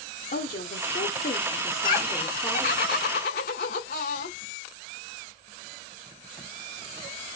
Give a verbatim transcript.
Ojo was so pleased with the song that his father